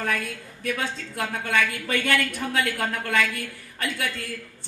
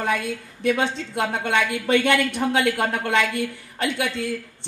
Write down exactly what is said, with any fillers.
लागि व्यवस्थित गर्नको लागि वैज्ञानिक ढंगले गर्नको लागि अलिकति